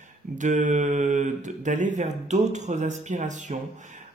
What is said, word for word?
de, de, d'aller vers d'autres aspirations,